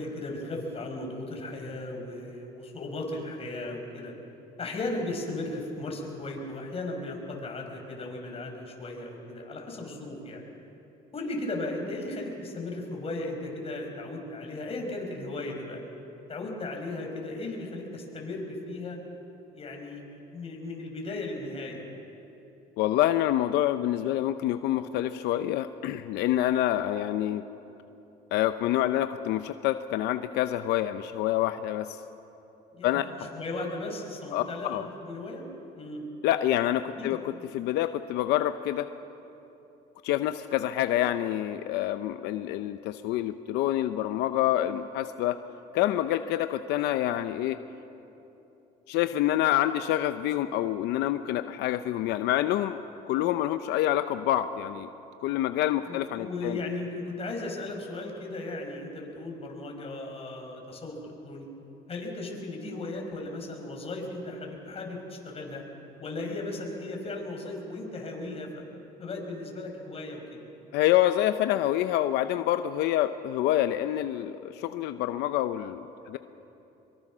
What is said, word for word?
كده بتخفف عن مضغوط الحياة و وصعوبات الحياة وكده، أحيانًا بيستمر في ممارسة هوايته وأحيانًا بينقطع عنها كده ويبعد عنها شوية وكده، على حسب الظروف يعني. قُل لي كده بقى أنت إيه اللي يخلّيك تستمر في هواية أنت كده اتعودت عليها أيًا كانت الهواية دي بقى، اتعودت عليها كده، إيه اللي بيخلّيك تستمر فيها يعني من من البداية للنهاية؟ والله أنا الموضوع بالنسبة لي ممكن يكون مختلف شوية، لإن أنا يعني آآ من النوع اللي أنا كنت مشتت، كان عندي كذا هواية مش هواية واحدة بس، فأنا ياه! مش هواية واحدة بس استمريت عليها آه، أكتر من هواية؟ إمم، لأ يعني أنا كنت ب كنت في البداية كنت باجرّب كده، كنت شايف نفسي في كذا حاجة يعني آمم ال التسويق الإلكتروني، البرمجة، المحاسبة، كام مجال كده كنت أنا يعني إيه، شايف إن أنا عندي شغف بيهم أو إن أنا ممكن أبقى حاجة فيهم يعني، مع إنهم كلّهم ما لهمش أي علاقة ببعض، يعني كل مجال مختلف عن التاني. ويعني يمكن كنت عايز أسألك سؤال كده يعني أنت بتقول برمجة، آه، تسوق إلكتروني، هل أنت شايف إن دي هوايات والّا مثلًا وظايف أنت حابب حابب تشتغلها، والّا هي مثلًا هي فعلًا وظايف وأنت هاويها ف فبقت بالنسبة لك هواية وكده؟ هي وظايف أنا هاويها، وبعدين برضه هي هواية، لإن ال شغل البرمجة والحاجات